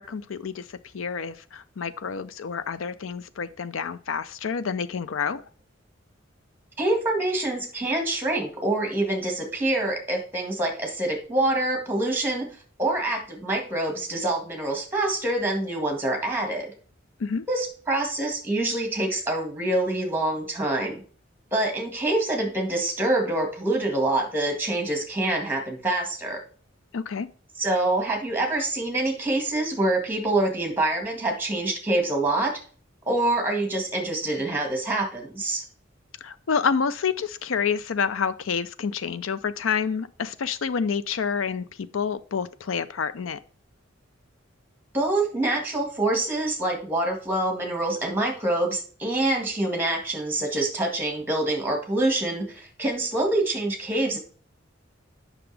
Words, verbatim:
completely disappear if microbes or other things break them down faster than they can grow? Cave formations can shrink or even disappear if things like acidic water, pollution, or active microbes dissolve minerals faster than new ones are added. Hmm. This process usually takes a really long time. But in caves that have been disturbed or polluted a lot, the changes can happen faster. Okay. So, have you ever seen any cases where people or the environment have changed caves a lot? Or are you just interested in how this happens? Well, I'm mostly just curious about how caves can change over time, especially when nature and people both play a part in it. Both natural forces like water flow, minerals, and microbes, and human actions such as touching, building, or pollution can slowly change caves